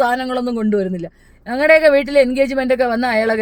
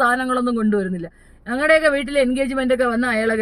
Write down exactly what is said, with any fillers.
സ്ഥാനങ്ങളൊന്നും കൊണ്ടുവരുന്നില്ല. ഞങ്ങളുടെയൊക്കെ വീട്ടിൽ എൻഗേജ്മെൻ്റ് ഒക്കെ വന്ന അയാളെ